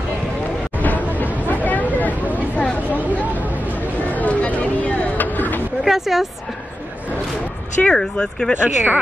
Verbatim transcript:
Gracias. Cheers. Let's give it Cheers. a try.